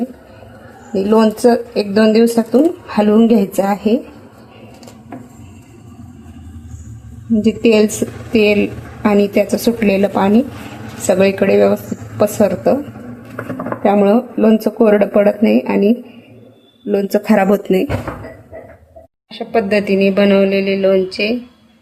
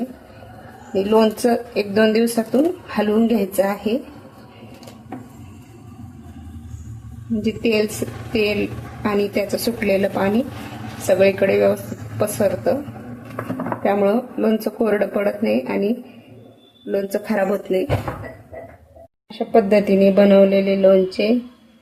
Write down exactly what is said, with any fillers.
लोणचं एक दोन दिवसातून हलवून घ्यायचं आहे, म्हणजे तेल तेल आणि त्याचं सुटलेलं पाणी सगळीकडे व्यवस्थित पसरतं. त्यामुळं लोणचं कोरडं पडत नाही आणि लोणचं खराब होत नाही. अशा पद्धतीने बनवलेले लोणचे